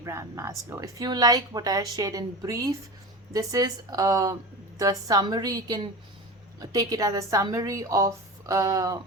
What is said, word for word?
Abraham Maslow. If you like what I shared in brief, this is uh, the summary. You can take it as a summary of uh,